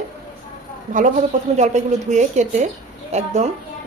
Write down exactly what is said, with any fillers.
ভালোভাবে প্রথমে জলপাইগুলো ধুয়ে কেটে একদম